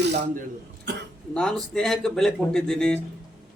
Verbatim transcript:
ಇಲ್ಲ ಅಂತ ಹೇಳಿದ್ರು. ನಾನು ಸ್ನೇಹಕ್ಕೆ ಬೆಲೆ ಕೊಟ್ಟಿದ್ದೀನಿ,